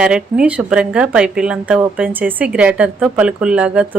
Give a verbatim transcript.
క్యారెట్ని శుభ్రంగా పైపిల్లంతా ఓపెన్ చేసి గ్రేటర్తో పలుకుల్లాగా